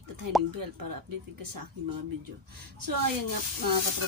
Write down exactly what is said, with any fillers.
at hiling bell para updated ka sa aking mga video. So, ayan nga mga katropa.